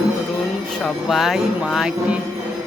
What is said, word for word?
ধরুন সবাই মা একটি